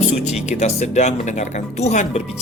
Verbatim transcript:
suci kita sedang mendengarkan Tuhan berbicara.